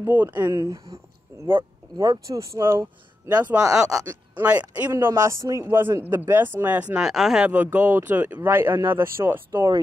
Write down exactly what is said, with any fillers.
and work work too slow. That's why I, I like even though my sleep wasn't the best last night, I have a goal to write another short story